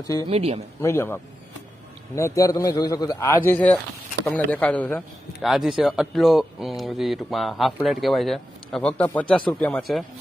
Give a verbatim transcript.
medium medium આપ ને અત્યારે તમે જોઈ શકો છો આ જે છે તમને દેખાડ્યું છે કે આ જે છે આટલો ટૂંકમાં હાફ પ્લેટ કહેવાય છે ફક્ત પચાસ રૂપિયામાં છે